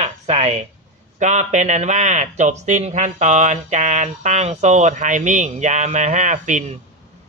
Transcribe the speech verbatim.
ใส่ก็เป็นอันว่าจบสิ้นขั้นตอนการตั้งโซ่ไทมิ่ง Yamaha Fin